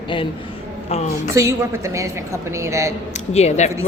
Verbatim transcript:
And um, so you work with the management company that yeah that